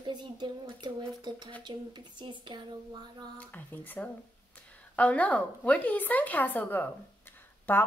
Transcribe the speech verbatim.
Because he didn't want the wife to touch him because he scared a lot off. I think so. Oh no, where did his sandcastle go? Bob